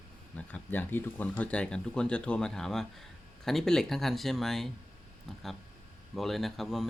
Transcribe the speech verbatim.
นะครับอย่างที่ทุกคนเข้าใจกันทุกคนจะโทรมาถามว่าคันนี้เป็นเหล็กทั้งคันใช่ไหมนะครับบอกเลยนะครับว่า